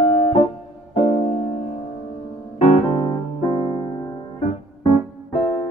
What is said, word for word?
(no speech)